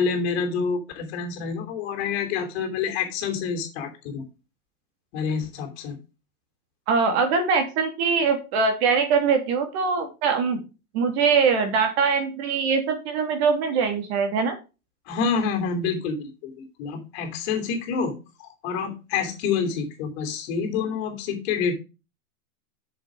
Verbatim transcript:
पहले मेरा जो प्रेफरेंस रहेगा वो रहेगा कि आपसे मैं पहले एक्सेल से स्टार्ट करूँ, मेरे हिसाब से। अ, अगर मैं एक्सेल की अ, तैयारी कर लेती हूँ तो क्या, अम, मुझे डाटा एंट्री ये सब चीजों में जॉब मिल जाएगी शायद, है ना? हाँ हाँ हाँ, बिल्कुल बिल्कुल बिल्कुल, आप एक्सेल सीख लो और आप एसक्यूएल सीख लो, बस यही दोनों आप सीख के